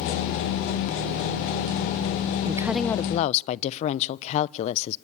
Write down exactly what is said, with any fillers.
And cutting out a blouse by differential calculus is